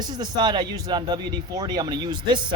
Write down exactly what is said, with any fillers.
This is the side I used it on W D forty. I'm going to use this side.